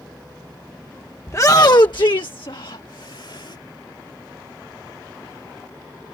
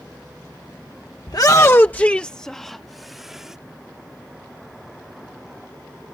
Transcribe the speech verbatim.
Oh, Jesus!